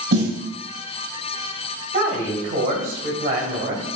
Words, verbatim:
"Friday, of course," replied Nora.